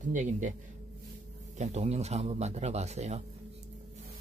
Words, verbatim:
같은 얘기인데 그냥 동영상 한번 만들어 봤어요.